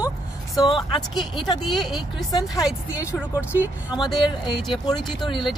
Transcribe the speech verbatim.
So আজকে এটা দিয়ে এই ক্রিসেন্ট হাইটস দিয়ে শুরু করছি। আমাদের এই যে পরিচিত রিলেটিভ